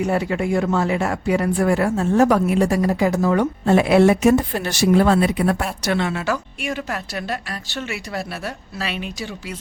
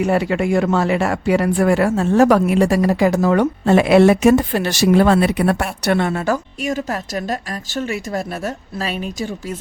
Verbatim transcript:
ായിരിക്കട്ടെ ഈ ഒരു മാലയുടെ അപ്പിയറൻസ് വരിക. നല്ല ഭംഗിയിൽ ഇതെങ്ങനെ കിടന്നോളും. നല്ല എലഗന്റ് ഫിനിഷിംഗിൽ വന്നിരിക്കുന്ന പാറ്റേൺ ആണ് കേട്ടോ. ഈ ഒരു പാറ്റേണിന്റെ ആക്ച്വൽ റേറ്റ് വരുന്നത് നയൻ എയ്റ്റി റുപ്പീസ്